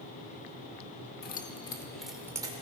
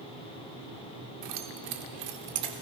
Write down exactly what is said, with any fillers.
(no speech)